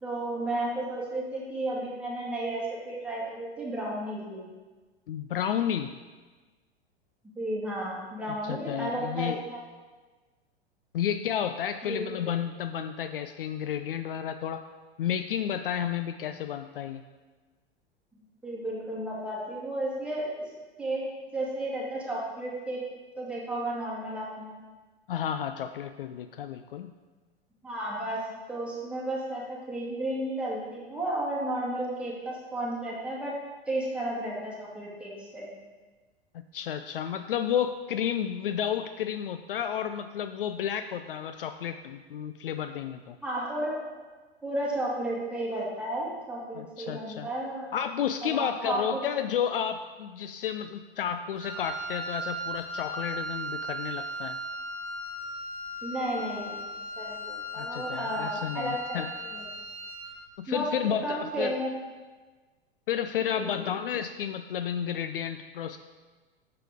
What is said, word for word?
तो मैं ऐसा सोच रही थी कि अभी मैंने नई रेसिपी ट्राई करी थी ब्राउनी की। ब्राउनी। जी हाँ, अच्छा ब्राउनी अच्छा। अलग ये टाइप में। ये क्या होता है एक्चुअली, जी, मतलब बनता बनता क्या है? इसके इंग्रेडिएंट वगैरह थोड़ा मेकिंग बताए हमें भी, कैसे बनता है ये। जी बिल्कुल बताती हूँ। इसके केक जैसे ही रहता है, चॉकलेट केक तो देखा होगा नॉर्मल आपने। हाँ हाँ, चॉकलेट केक देखा है, बिल्कुल। हाँ बस, तो उसमें बस ऐसा क्रीम व्रीम भी डलती है और नॉर्मल केक का स्पॉन्ज रहता है, बट टेस्ट अलग रहता है चॉकलेट केक से। अच्छा अच्छा, मतलब वो क्रीम विदाउट क्रीम होता है, और मतलब वो ब्लैक होता है अगर चॉकलेट फ्लेवर देंगे तो। हाँ पूरा पूरा चॉकलेट का ही रहता है, चॉकलेट से ही अच्छा अच्छा। बनता है। आप उसकी और बात आप कर रहे हो क्या, खाओगे? जो आप जिससे मतलब चाकू से काटते हैं तो ऐसा पूरा चॉकलेट एकदम बिखरने लगता है? नहीं नहीं नहीं, ऐसा नहीं होता अच्छा वो, अच्छा, ऐसा अ, नहीं अलग होता। टाइप का होता है। तो फिर फिर मोस्ट बता कम फिर फेमस। फिर फिर आप जी बताओ ना इसकी मतलब इंग्रेडिएंट प्रोसेस।